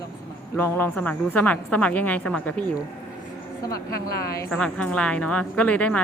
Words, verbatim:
ลองลองสมัครดูสมัครสมัครยังไงสมัครกับพี่อิ๋วสมัครทางไลน์สมัครทางไลน์เนาะก็เลยได้มา